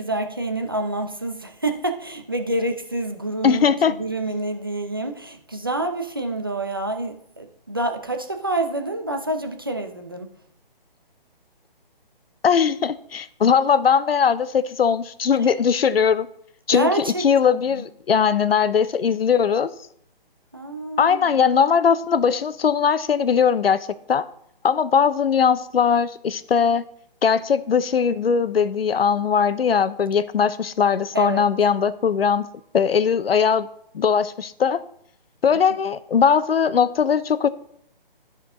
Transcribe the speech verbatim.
Erkeğinin anlamsız ve gereksiz gururu, kibiri mi ne diyeyim. Güzel bir filmdi o ya. Da, kaç defa izledin? Ben sadece bir kere izledim. Valla ben de herhalde sekiz olmuştur diye düşünüyorum. Çünkü iki Gerçekten. yıla bir yani neredeyse izliyoruz. Aynen Aa, yani normalde aslında başının sonun her şeyini biliyorum gerçekten. Ama bazı nüanslar işte gerçek dışıydı dediği an vardı ya böyle yakınlaşmışlardı sonra bir evet. anda Hugh Grant e, eli ayağı dolaşmıştı. Böyle hani bazı noktaları çok